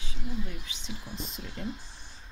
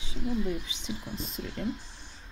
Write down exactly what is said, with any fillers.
Bunu da yapıştır, sürelim.